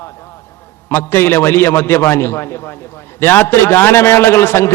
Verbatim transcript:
മക്കയിലെ വലിയ മദ്യപാനി. രാത്രി ഗാനമേളകൾ സംഘ